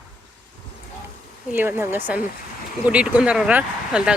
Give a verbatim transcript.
ಇಲ್ಲಿ ಒಂದು ಹಂಗೆ ಸಣ್ಣ ಗುಡಿ ಇಟ್ಕೊಂಡಾರ ಹೊಲ್ದಾಗ.